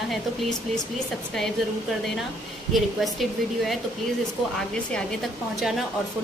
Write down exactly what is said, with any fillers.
है तो please please please subscribe ज़रूर कर देना। ये रिक्वेस्टेड वीडियो है तो प्लीज़ इसको आगे से आगे तक पहुंचाना और फुल